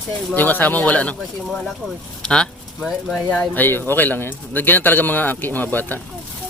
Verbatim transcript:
Yung kasama wala nang. Kasi yung mga anak ko eh. Ha? May mahihayin mo. Ay, okay lang yan. Ganyan talaga mga mga bata.